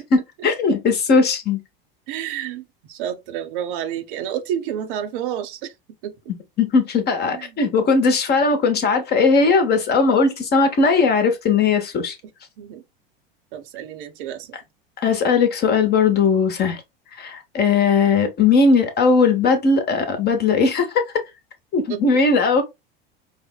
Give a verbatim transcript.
السوشي. شاطرة برافو عليكِ، أنا قُلت يمكن ما تعرفيهاش. لأ، ما كنتش فعلًا ما كنتش عارفة إيه هي، بس أول ما قُلتِ سمك ني عرفت إن هي السوشي. طب اسأليني أنتِ بقى سؤال. هاسألِك سؤال برضه سهل. آآ مين أول بدل آآ بدلة إيه؟ مين أو